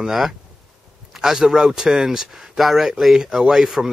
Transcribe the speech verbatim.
there. As the road turns directly away from